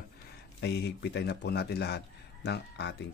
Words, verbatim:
nahihigpitan na po natin lahat ng ating